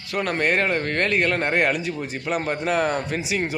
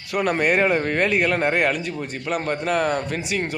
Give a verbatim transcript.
So நம்ம ஏரியாவில் வேலிகள்லாம் நிறைய அழிஞ்சு போச்சு. இப்போலாம் பார்த்தீங்கன்னா ஃபென்சிங்